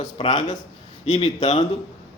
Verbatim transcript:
pragas, imitando